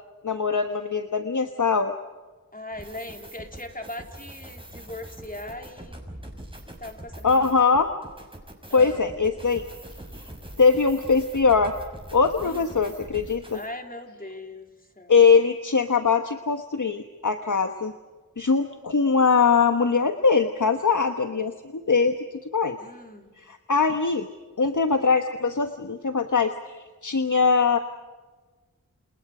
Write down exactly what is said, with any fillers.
namorando uma menina da minha sala. Ai, lembro, que eu tinha acabado de divorciar e tava com essa... Aham, uhum. Pois é, esse daí. Teve um que fez pior. Outro professor, você acredita? Ai, meu Deus. Ele tinha acabado de construir a casa junto com a mulher dele, casado, aliança no dedo e tudo mais. Hum. Aí, um tempo atrás, começou assim, um tempo atrás, tinha